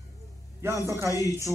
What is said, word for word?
yantoka hii